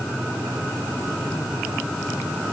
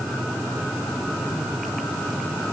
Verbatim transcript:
(no speech)